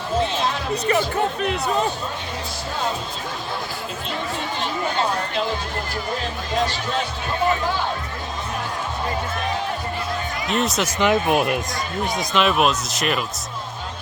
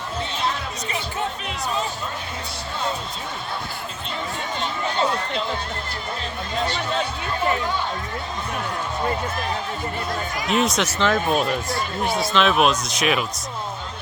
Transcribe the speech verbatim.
He's got coffee as well. If you think you are eligible to win the best dressed Use the snowboarders. Use the snowboards as shields.